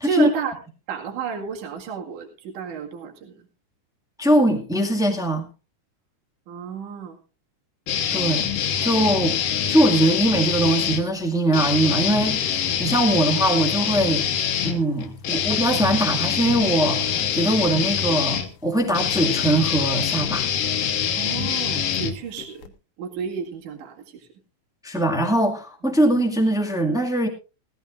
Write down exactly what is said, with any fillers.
这个大打的话，如果想要效果，就大概有多少针呢？就一次见效啊。哦，对，就就我觉得医美这个东西真的是因人而异嘛，因为你像我的话，我就会，嗯，我我比较喜欢打它，是因为我觉得我的那个我会打嘴唇和下巴。哦，也确实，我嘴也挺想打的，其实。是吧？然后我这个东西真的就是，但是